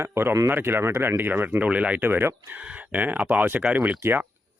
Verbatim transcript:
ഒരു ഒന്നര കിലോമീറ്റർ രണ്ട് കിലോമീറ്ററിൻ്റെ ഉള്ളിലായിട്ട് വരും. അപ്പോൾ ആവശ്യക്കാർ വിളിക്കുക.